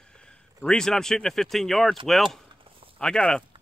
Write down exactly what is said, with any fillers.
The reason I'm shooting at fifteen yards, well, I got a